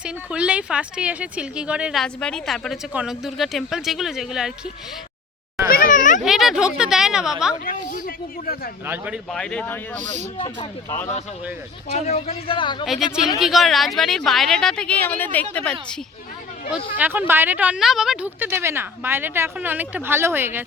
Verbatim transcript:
Scene খুললেই ফার্স্টেই আসে চিল্কিগড়ের রাজবাড়ি, তারপর হচ্ছে কনক দুর্গা টেম্পল, যেগুলো যেগুলো আর কি। এটা ঢুকতে দেয় না বাবা, রাজবাড়ির বাইরে দাঁড়িয়ে আমরা খাওয়া দাওয়া সব হয়ে গেছে। এই যে চিল্কিগড় রাজবাড়ির বাইরেটা থেকেই আমাদের দেখতে পাচ্ছি। এখন বাইরেটা না বাবা ঢুকতে দেবে না, বাইরেটা এখন অনেকটা ভালো হয়ে গেছে।